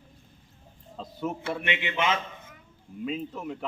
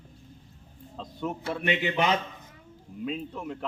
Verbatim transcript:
soup करने के बाद मिनटों में